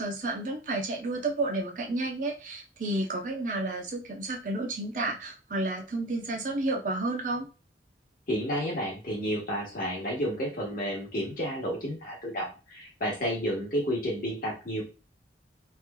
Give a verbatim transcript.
Ờ, Soạn vẫn phải chạy đua tốc độ để mà cạnh nhanh ấy, thì có cách nào là giúp kiểm soát cái lỗi chính tả hoặc là thông tin sai sót hiệu quả hơn không? Hiện nay á bạn thì nhiều tòa soạn đã dùng cái phần mềm kiểm tra lỗi chính tả tự động và xây dựng cái quy trình biên tập nhiều